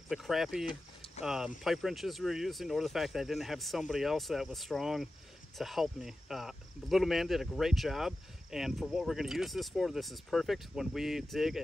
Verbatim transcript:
the crappy um, pipe wrenches we were using, or the fact that I didn't have somebody else that was strong to help me. Uh, the little man did a great job, and for what we're going to use this for, this is perfect. When we dig